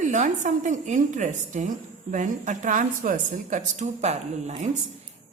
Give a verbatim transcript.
We learn something interesting when a transversal cuts two parallel lines.